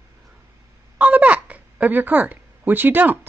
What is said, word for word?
on the back of your card, which you don't.